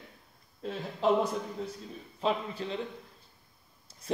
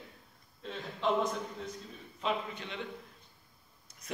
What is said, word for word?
e, Almanya dediğiniz gibi farklı ülkelere